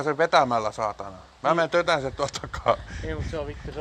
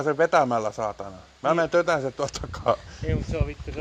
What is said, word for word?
Se vetämällä saatana. Mä menen tötän sen tuosta takaa. Ei, mutta se on vittu.